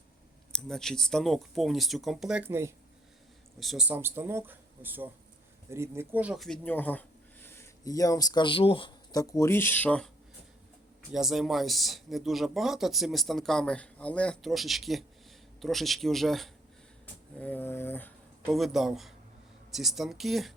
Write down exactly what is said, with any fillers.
Значить, станок повністю комплектний. Ось ось сам станок, ось ось рідний кожух від нього. І я вам скажу таку річ, що я займаюся не дуже багато цими станками, але трошечки, трошечки вже е, повидав ці станки.